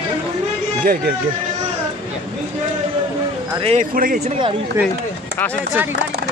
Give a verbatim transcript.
घे घे घे. अरे पुढे घ्यायची ना गाडी.